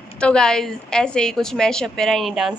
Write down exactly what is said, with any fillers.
तो गाइज ऐसे ही कुछ मैं शब पे राइनी डांस